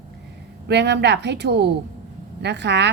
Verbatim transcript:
เรียงลำดับให้ถูกนะคะ